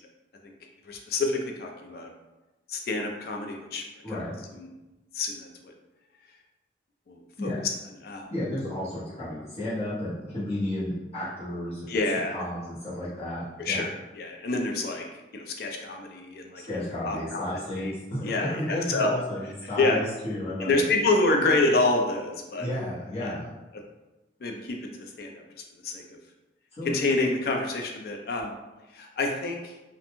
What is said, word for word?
I think if we're specifically talking about stand-up comedy, which I kind of Right. assume, assume that's what we'll Yeah. focus on. Um, Yeah, there's all sorts of comedy, stand-up and comedian actors and yeah, sitcoms and stuff like that. for Yeah. sure. Yeah, and then there's like you know sketch comedy and like Sketch improv comedy, comedy. slapsticks, Yeah, yeah. So all sorts of yeah, styles too, I and love there's it. people who are great at all of those, but Yeah, uh, yeah. but maybe keep it to stand-up just for the sake of So containing the conversation a bit. Um, I think.